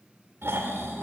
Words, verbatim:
(no speech)